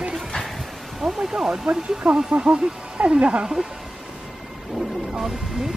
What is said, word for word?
Oh my god, where did you come from? Hello. Oh, this is me.